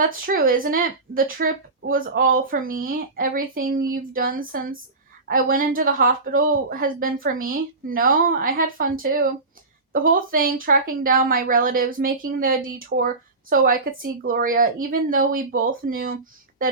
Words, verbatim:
That's true, isn't it? The trip was all for me. Everything you've done since I went into the hospital has been for me. No, I had fun too. The whole thing, tracking down my relatives, making the detour so I could see Gloria, even though we both knew